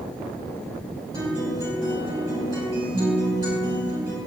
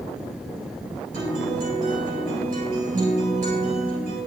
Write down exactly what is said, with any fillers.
(no speech)